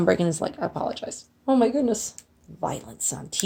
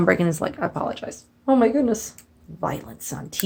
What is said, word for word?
breaking his leg. I apologize. Oh my goodness. Violence on T V.